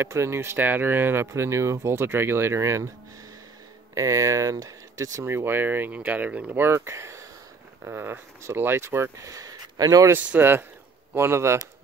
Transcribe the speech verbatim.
I put a new stator in, I put a new voltage regulator in, and did some rewiring and got everything to work. Uh, so the lights work. I noticed uh, one of the